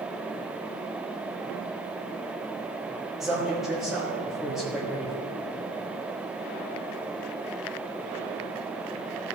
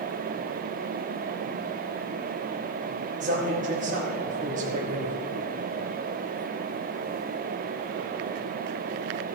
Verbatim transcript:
Is that an entrance sound before it's quite beautiful?